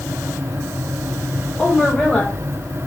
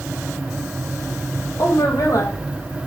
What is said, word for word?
Oh, Marilla,